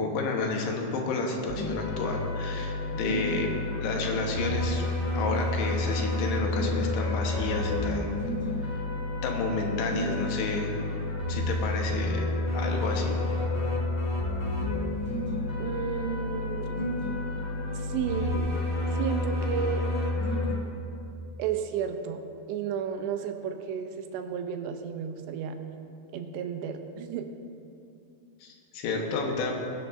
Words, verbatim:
bueno, analizando un poco la situación actual de las relaciones ahora que se sienten en ocasiones tan vacías y tan, tan momentáneas, no sé si te parece algo así. Sí, siento que es cierto y no, no sé por qué se están volviendo así, me gustaría entender. ¿Cierto? A mí tam-